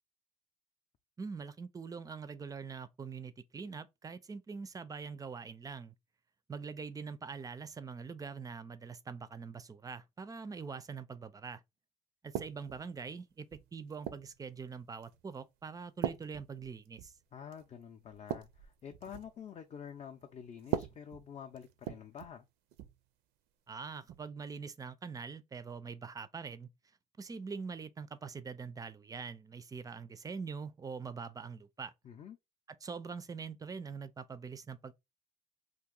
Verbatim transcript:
Hmm, malaking tulong ang regular na community cleanup kahit simpleng sabayang gawain lang. Maglagay din ng paalala sa mga lugar na madalas tambakan ng basura para maiwasan ang pagbabara. At sa ibang barangay, epektibo ang pag-schedule ng bawat purok para tuloy-tuloy ang paglilinis. Ah, ganun pala. Eh, paano kung regular na ang paglilinis pero bumabalik pa rin ang baha? Ah, kapag malinis na ang kanal pero may baha pa rin, posibleng maliit ang kapasidad ng daluyan, may sira ang disenyo o mababa ang lupa. Mhm. At sobrang semento rin ang nagpapabilis ng